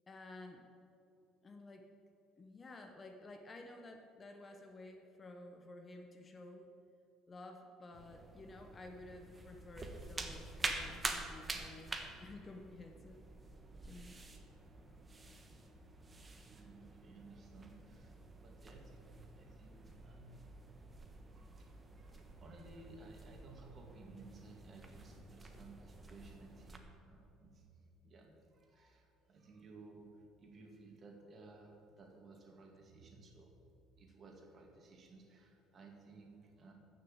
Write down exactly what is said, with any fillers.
and and like yeah, like like I know that that was a way for for him to show love, but you know I would have preferred the love to be comprehensive to me. Okay, understand. But yeah, I think, I think uh, honestly, I, I don't have opinions. I, I just understand the situation. I think, yeah, I think you, if you feel that uh, that was the right decision, so it was the right decision. I think. Uh,